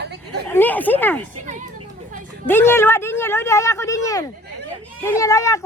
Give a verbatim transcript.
Ni, sina? Daniel, wa Daniel, oy, haya ko Daniel. Daniel, haya ko.